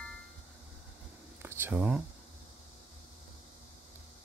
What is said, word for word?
그쵸?